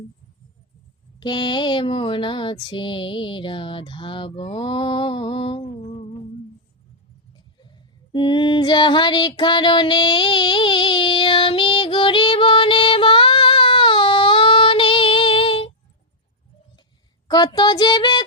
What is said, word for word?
কেমন আছে রাধাবন, যাহার কারণে আমি ঘুরি বনে বনে, কত যে